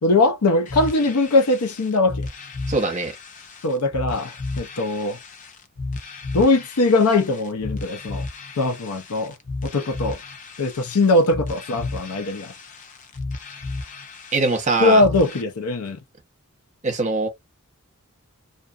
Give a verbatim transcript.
それはでも完全に分解されて死んだわけ。そうだね。そう、だから、えっと、同一性がないとも言えるんだね、その、スワンプマンと男と、えっと、死んだ男とスワンプマンの間には。え、でもさ、これはどうクリアする？うんうん。え、その、